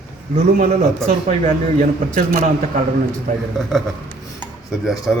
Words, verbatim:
ಲುಲು ಮಾಲಲ್ಲಿ ಹತ್ತು ಸಾವಿರ ರೂಪಾಯಿ ವ್ಯಾಲ್ಯೂ ಏನು ಪರ್ಚೇಸ್ ಮಾಡೋ ಅಂತ ಕಾರ್ಡ್ಗಳನ್ನ ಹಂಚ್ತಾ ಇದ್ದಾರೆ ಸರ್. ಅಷ್ಟಾದ್ರೂ